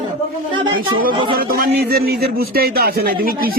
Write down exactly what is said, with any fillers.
ষোলো বছরে তোমার নিজের নিজের বুঝতেই তো আসে নাই, তুমি কি